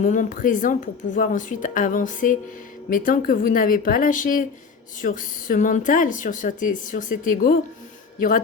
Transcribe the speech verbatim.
moment présent pour pouvoir ensuite avancer. Mais tant que vous n'avez pas lâché sur ce mental, sur, sur cet ego, il y aura